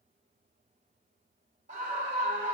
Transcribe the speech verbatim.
(no speech)